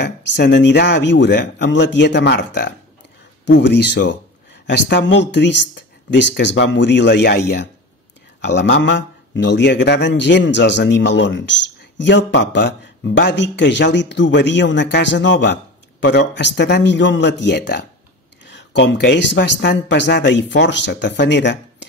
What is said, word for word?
se n'anirà a viure amb la tieta Marta. Pobrissó, està molt trist des que es va morir la iaia. A la mama no li agraden gens els animalons i el papa va dir que ja li trobaria una casa nova, però estarà millor amb la tieta. Com que és bastant pesada i força tafanera,